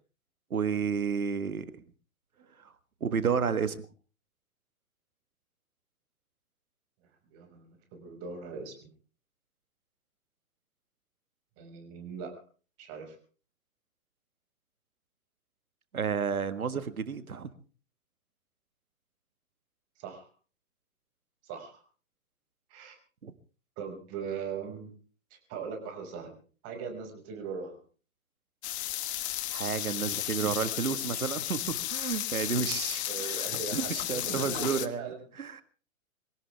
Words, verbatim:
و... وبيدور على اسمه. بدور على اسمه. أمم، لا مش عارف. آه الموظف الجديد. صح صح. طب آم، هقول لك واحدة سهلة، حاجة الناس بتجري وراها. حاجة الناس بتجري وراها، الفلوس مثلا. هي دي مش آه، هي مش حاجة هتبقى الناس بتجري الزورة يعني. وراها.